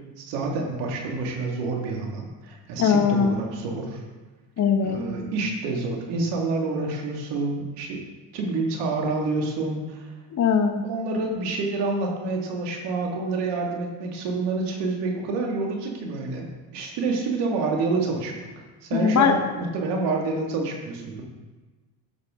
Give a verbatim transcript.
Zaten başlı başına zor bir alan. Ya, sektör A! olarak zor. Eee, Evet. iş de zor. İnsanlarla uğraşıyorsun, işte, tüm gün çağrı alıyorsun. A! Onlara bir şeyleri anlatmaya çalışmak, onlara yardım etmek, sorunlarını çözmek o kadar yorucu ki böyle. Üstüne üstlük bir de vardiyalı çalışmak. Sen şu an muhtemelen vardiyalı çalışmıyorsundur.